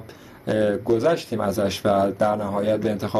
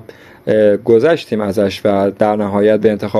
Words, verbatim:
گذشتیم ازش و در نهایت به انتخاب